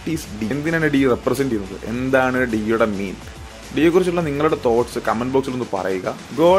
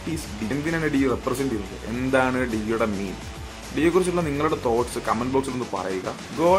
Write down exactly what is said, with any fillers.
എന്തിനാണ് D represent ചെയ്യുന്നത്, എന്താണ് ഡിയുടെ മീൻ, ഡിയെ കുറിച്ചുള്ള നിങ്ങളുടെ തോട്ട്സ് കമന്റ് ബോക്സിൽ ഒന്ന് പറയുക. ഗോഡ്